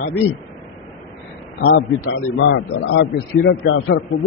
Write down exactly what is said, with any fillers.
अभी आपकी तालीमात और आपकी सीरत का असर कबूल